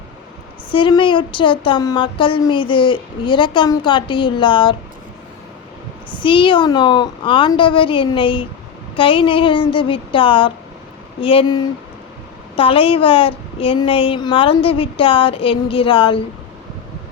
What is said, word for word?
சிறுமையுற்ற தம் மக்கள் மீது இரக்கம் காட்டியுள்ளார். சீயோனோ, ஆண்டவர் என்னை கை நெகிழ்ந்து விட்டார், என் தலைவர் என்னை மறந்துவிட்டார் என்கிறாள்.